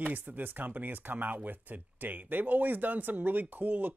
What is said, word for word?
piece that this company has come out with to date. They've always done some really cool looking